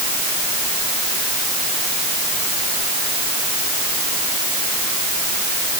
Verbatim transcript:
(no speech)